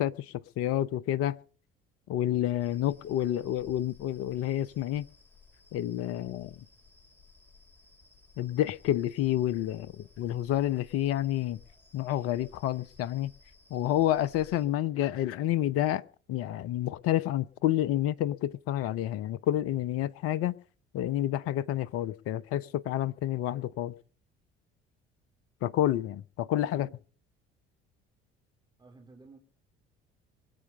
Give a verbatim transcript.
بتاعت الشخصيات وكده، والنوك وال... وال... وال... واللي هي اسمها ايه، ال- الضحك اللي فيه وال... والهزار اللي فيه يعني، نوعه غريب خالص يعني. وهو اساسا مانجا الانمي ده يعني مختلف عن كل الانميات اللي ممكن تتفرج عليها، يعني كل الانميات حاجة والانمي ده حاجة تانية خالص كده، تحسه في عالم تاني لوحده خالص، ككل يعني ككل حاجة. اه فهمت ده.